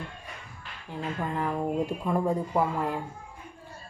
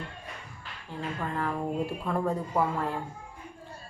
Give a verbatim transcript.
એને ભણાવવું, બધું ઘણું બધું કામ હોય એમ.